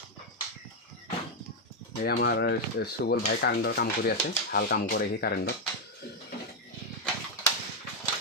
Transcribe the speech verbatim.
এই আমার সুবল ভাই কারেন্টর কাম করে আছে, হাল কাম করে হি কারেন্টর।